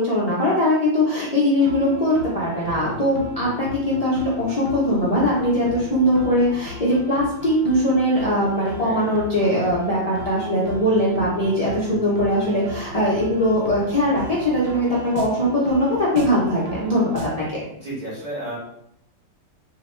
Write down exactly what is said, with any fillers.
আলোচনা করে তারা কিন্তু এই জিনিসগুলো করতে পারবে না। তো আপনাকে কিন্তু আসলে অসংখ্য ধন্যবাদ। আপনি যে এত সুন্দর করে এই যে প্লাস্টিক দূষণের মানে কমানোর যে ব্যাপারটা আসলে এত বললেন বা আপনি যে এত সুন্দর করে আসলে এগুলো খেয়াল রাখেন সেটার জন্য কিন্তু আপনাকে অসংখ্য ধন্যবাদ। আপনি ভালো থাকবেন। ধন্যবাদ আপনাকে। জি, জি আসলে আ